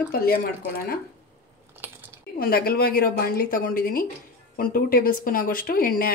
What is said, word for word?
ಪಲ್ಯ ಮಾಡ್ಕೊಳ್ಳೋಣ. ಒಂದು ಅಗಲವಾಗಿರೋ ಬಾಣಲಿ ತಗೊಂಡಿದ್ದೀನಿ. ಒಂದು ಟೂ ಟೇಬಲ್ ಸ್ಪೂನ್ ಆಗೋಷ್ಟು ಎಣ್ಣೆ